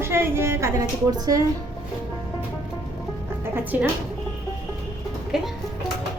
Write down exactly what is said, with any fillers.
সেই যে কাছাকাছি করছে, দেখাচ্ছি না। ওকে